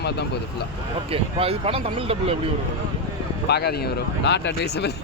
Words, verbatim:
மாதிரி தான் போகுது ஃபுல்லாக. ஓகே, இது படம் தமிழ் டபுள் எப்படி வரும் பார்க்காதீங்க ப்ரோ, நாட் அட்வைசபிள்.